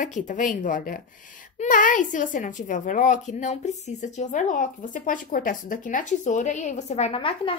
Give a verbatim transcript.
aqui, tá vendo? Olha. Mas, se você não tiver overlock, não precisa de overlock. Você pode cortar isso daqui na tesoura e aí você vai na máquina